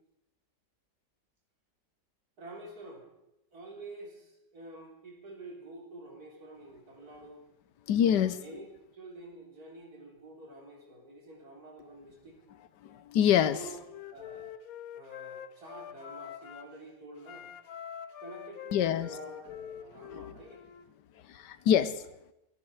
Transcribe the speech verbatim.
Rameswaram. Always um, people will go to Rameswaram in Tamil Nadu. For Yes, any spiritual then- journey, they will go to Rameswaram. It is in Ramanathapuram district. Home yes, of uh, uh, Char Dharmas. You already told now. Connected to yes, Lord uh, Rama, right? yes.